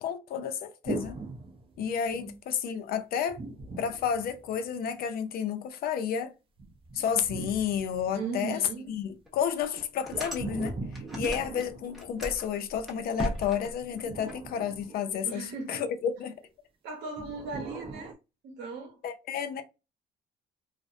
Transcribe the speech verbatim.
Com toda certeza. E aí, tipo assim, até para fazer coisas, né, que a gente nunca faria sozinho, ou até Uhum. assim, com os nossos próprios amigos, né? E aí, às vezes, com, com pessoas totalmente aleatórias, a gente até tem coragem de fazer essas coisas, né? Tá todo mundo ali, né? Então, É, né?